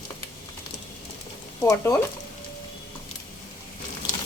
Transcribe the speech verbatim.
পটল,